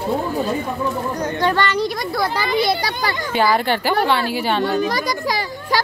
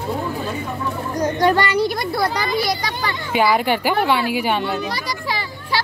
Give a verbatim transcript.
कुर्बानी जब दो तब ये तब प्यार करते हो कुर्बानी के जानवर।